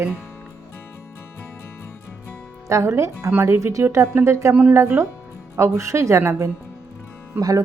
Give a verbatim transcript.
তাহলে আমার এই ভিডিওটা আপনাদের কেমন লাগলো অবশ্যই জানাবেন। ভালো